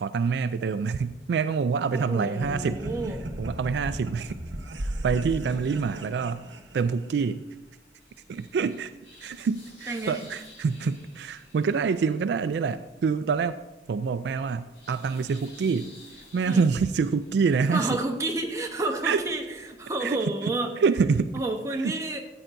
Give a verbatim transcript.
ขอตังค์แม่ไปเติมแม่ก็งงว่าเอาไปทำอะไรห้าสิบผมก็เอาไปห้าสิบไปที่ Family Mart แล้วก็เติมคุกกี้มันก็ได้จริงมันก็ได้อันนี้แหละคือตอนแรกผมบอกแม่ว่าเอาตังค์ไปซื้อคุกกี้แม่ผมไปซื้อคุกกี้แล้วอ๋อคุกกี้คุกกี้โอ้โหโอ้โหคุณนี่